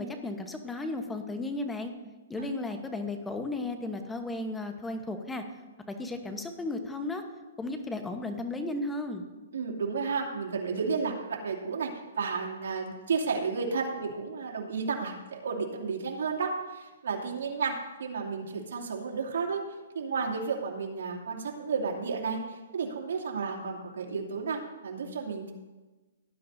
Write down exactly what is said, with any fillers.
và chấp nhận cảm xúc đó như một phần tự nhiên nha bạn. Giữ liên lạc với bạn bè cũ nè, tìm lại thói quen ờ, thói quen thuộc ha, hoặc là chia sẻ cảm xúc với người thân đó cũng giúp cho bạn ổn định tâm lý nhanh hơn. Ừm, đúng rồi ha, mình cần phải giữ liên lạc với bạn bè cũ này và, à, chia sẻ với người thân, mình cũng, a, đồng ý rằng là sẽ ổn định tâm lý nhanh hơn đó. Và tuy nhiên nha, khi mà mình chuyển sang sống ở nước khác ấy, thì ngoài cái việc mà mình, à, quan sát những người bản địa này, thế thì không biết rằng là còn có cái yếu tố nào mà giúp cho mình